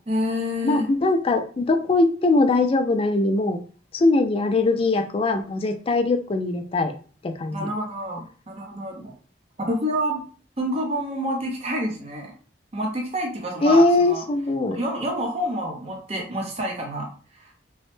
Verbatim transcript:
えまあ、ー、なんか、どこ行っても大丈夫なようにもう、常にアレルギー薬はもう絶対リュックに入れたいって感じ。なるほど。なるほど。私は文庫本を持ってきたいですね。持ってきたいっていうか、まあ、そえー、すの、ごい。読む、読む本を持って、持ちたいかな。